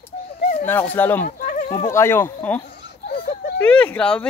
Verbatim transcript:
Na ako slalom. Mubo kayo, oh. Eh, grabe.